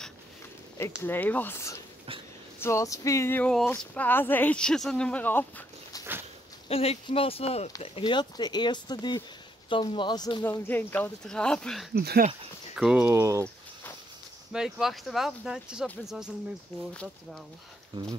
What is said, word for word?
Ik blij was. Zoals video's, paaseitjes en noem maar op. En ik was wel heel de eerste die dan was en dan ging ik altijd rapen. Cool. Maar ik wachtte wel netjes op en zoals aan mijn broer, dat wel. Mm.